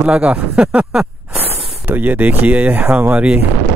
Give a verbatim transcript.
लगा। तो ये देखिए हमारी